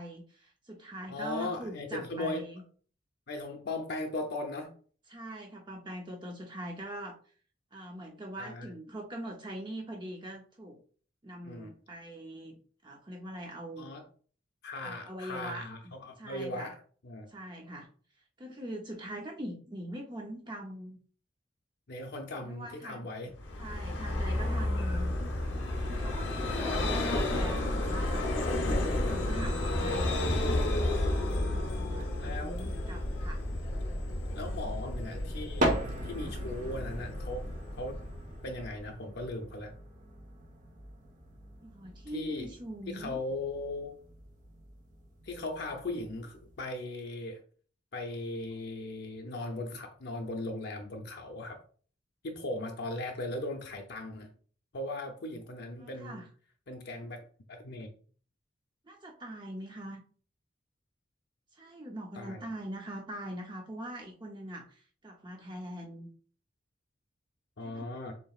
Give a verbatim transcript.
สุดท้ายอ๋อก็ถูกจับไป แอมจะขโมยไปตรงปลอมแปลงตัวตนเนาะใช่ค่ะปลอมแปลงตัวตนสุดท้ายก็เอ่อเหมือนกับอ่ว่าถึงคราบกำหนดใช้หนี้พอดีก็ถูกนอืำไปมเอ่อเขาเรียกว่าอะไรเอาอ๋อผ่าเอาอวัยผ่าวะเอาอใช่วัยวะค่ะอ่าใช่ค่ะก็คือสุดท้ายก็หนีหนีไม่พ้นกรรมในคนกรรมไม่ว่าทางที่ทำไว้ใช่ทางใดก็ทางหนึ่งไม่รอดแล้วสุดท้ายก็โดนขังไปเหมือนแล้วกับค่ะแล้วหมอเนี่ยนะที่ที่มีชู้อันนั้นนะเขาเขาเป็นยังไงนะผมก็ลืมเขาแล้วหมอที่ที่มีชู้ที่เขาที่เขาพาผู้หญิงไปไปนอนบนเขานอนบนโรงแรมบนเขาอะครับที่โผล่มาตอนแรกเลยแล้วโดนถ่ายตังค์อะเพราะว่าผู้หญิงคนนั้นเป็นค่ะเป็นแก๊งแบ็คแบ็คเมย์น่าจะตายไหมคะ ใช่หมอคนนั้นตายตายนะคะตายนะคะเพราะว่าอีกคนนึงอ่ะกลับมาแทนอ๋อ